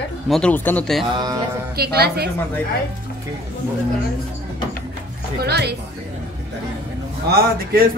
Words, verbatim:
Nosotros buscándote. Ah, ¿qué clases? ¿Colores? Ah, ¿de qué es?